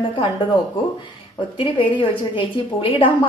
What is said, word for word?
കണ്ടു നോക്കൂ. ഒത്തിരി പേര് ചോദിച്ചു ചേച്ചി പുളി ഇടാൻ